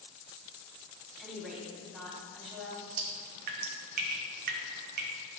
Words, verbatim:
Any rate, not special.